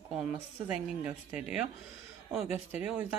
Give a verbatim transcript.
olması zengin gösteriyor. O gösteriyor. O yüzden